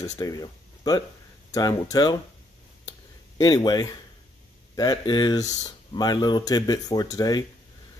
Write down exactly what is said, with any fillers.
stadium. But time will tell. Anyway, that is my little tidbit for today.